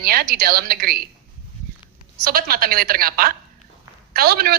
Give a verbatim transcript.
di dalam negeri. Sobat Mata Militer Ngapa, kalau menurut